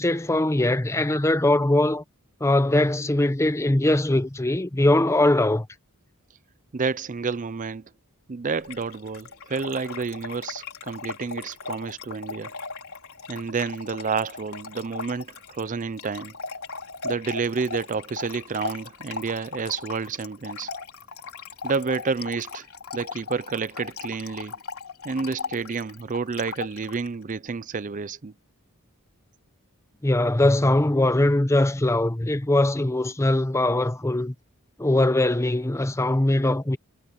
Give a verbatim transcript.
State found yet another dodgeball uh, that cemented India's victory beyond all doubt. That single moment, that dot ball, felt like the universe completing its promise to India. And then the last ball, the moment frozen in time, the delivery that officially crowned India as world champions. The batter missed, the keeper collected cleanly, and the stadium roared like a living, breathing celebration. Yeah, the sound wasn't just loud, it was emotional, powerful, overwhelming, a sound made of me.